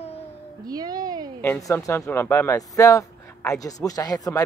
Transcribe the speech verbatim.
Yay. And sometimes when I'm by myself, I just wish I had somebody